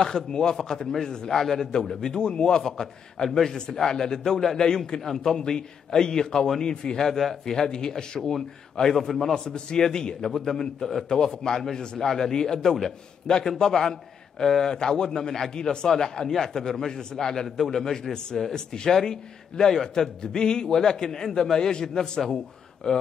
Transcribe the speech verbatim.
أخذ موافقة المجلس الأعلى للدولة. بدون موافقة المجلس الأعلى للدولة لا يمكن أن تمضي أي قوانين في هذا في هذه الشؤون. أيضا في المناصب السيادية لابد من التوافق مع المجلس الأعلى للدولة. لكن طبعا تعودنا من عقيلة صالح أن يعتبر مجلس الأعلى للدولة مجلس استشاري لا يعتد به، ولكن عندما يجد نفسه